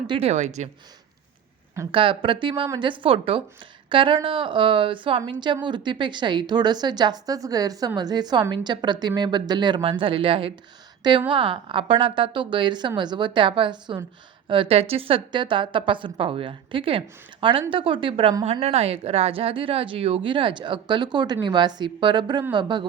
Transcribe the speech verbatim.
ती ठेवायची. का प्रतिमा म्हणजेच फोटो. कारण स्वामींच्या मूर्तीपेक्षाही थोडंसं जास्तच गैरसमज हे स्वामींच्या प्रतिमेबद्दल निर्माण झालेले आहेत. तेव्हा आपण आता तो गैरसमज व त्यापासून त्याची सत्यता तपासून पाहूया. ठीक आहे. अनंतकोटी ब्रह्मांड नायक राजाधिराज योगीराज अक्कलकोट निवासी परब्रह्म भगवान